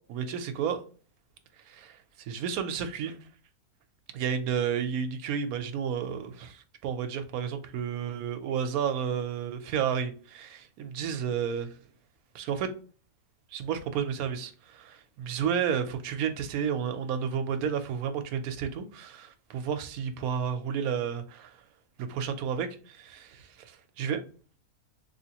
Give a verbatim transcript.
Mon métier, c'est quoi? C'est je vais sur le circuit. Il y a une, euh, il y a une écurie, imaginons, euh, je sais pas, on va dire par exemple euh, au hasard euh, Ferrari. Ils me disent, euh, parce qu'en fait, c'est moi je propose mes services. Ils me disent, ouais, euh, faut que tu viennes tester, on a, on a un nouveau modèle, là, faut vraiment que tu viennes tester et tout, pour voir s'il pourra rouler la, le prochain tour avec. J'y vais.